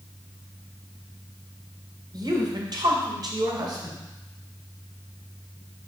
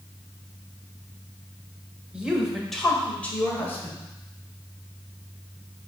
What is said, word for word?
You've been talking to your husband.